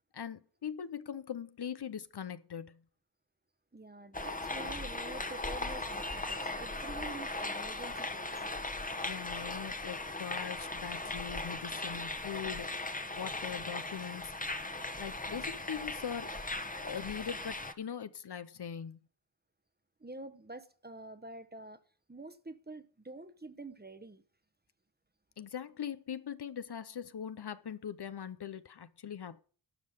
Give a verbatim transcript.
and people become completely disconnected. Yeah, that's very rare preparedness happens. Everyone is emergency prepared. Yeah, you know, like torch, battery, medicine, food, water, documents. Like basic things are uh, needed, but you know, it's life saving. You know, but uh, but uh, most people don't keep them ready. Exactly. People think disasters won't happen to them until it actually happens.